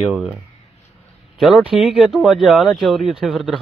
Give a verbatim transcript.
हो गया। चलो ठीक है, तू अज आ ना चौरी इत्थे फिर